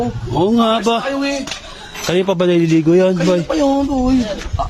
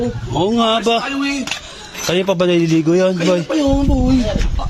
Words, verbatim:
Oo nga ba? Kayo pa ba naliligo yan, boy? Kayo pa yun, boy.